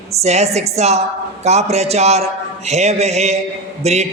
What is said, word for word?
सहशिक्षा का प्रचार है वह ब्रिटिश